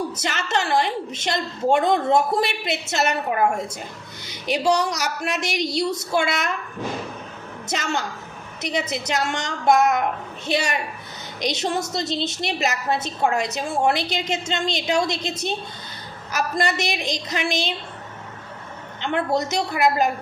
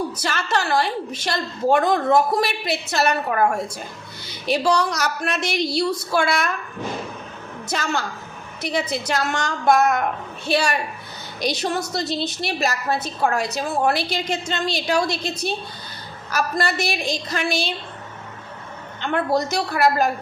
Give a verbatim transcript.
যা তা নয়, বিশাল বড় রকমের প্রেত চালান করা হয়েছে। এবং আপনাদের ইউজ করা জামা, ঠিক আছে, জামা বা হেয়ার, এই সমস্ত জিনিস নিয়ে ব্ল্যাক ম্যাজিক করা হয়েছে। এবং অনেকের ক্ষেত্রে আমি এটাও দেখেছি, আপনাদের এখানে, আমার বলতেও খারাপ লাগছে,